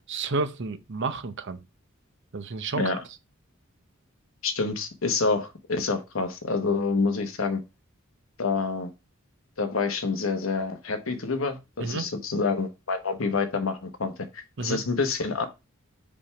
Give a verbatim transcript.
surfen machen kann. Das finde ich schon Ja, krass. stimmt. Ist auch, ist auch krass. Also muss ich sagen, da, da war ich schon sehr, sehr happy drüber, dass ich Mhm, sozusagen mein Hobby weitermachen konnte. Es mhm, ist ein bisschen, a-